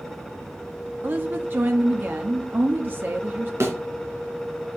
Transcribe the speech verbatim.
Elizabeth joined them again, only to say that her